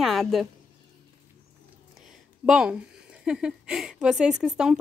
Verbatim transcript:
Nada. Bom, vocês que estão